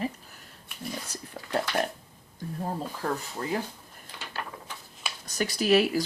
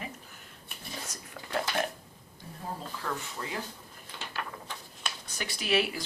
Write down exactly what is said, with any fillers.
Okay. Let's see if I've got that normal curve for you. sixty-eight is